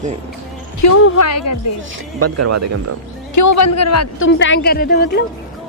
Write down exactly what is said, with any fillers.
क्यों हाय करते? बंद करवा दे कैमरा। क्यों बंद करवा? तुम प्रैंक कर रहे थे मतलब?